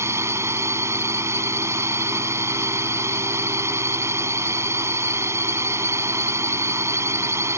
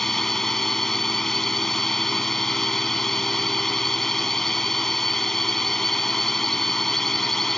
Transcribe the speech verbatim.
(no speech)